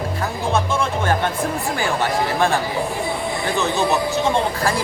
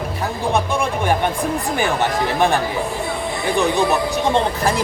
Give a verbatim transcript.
당도가 떨어지고 약간 슴슴해요, 맛이 웬만한 게. 그래서 이거 뭐 찍어 먹으면 간이